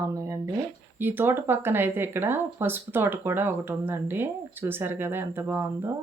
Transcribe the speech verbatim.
ఉన్నాయండి. ఈ తోట పక్కన అయితే ఇక్కడ పసుపు తోట కూడా ఒకటి ఉందండి. చూసారు కదా ఎంత బాగుందో.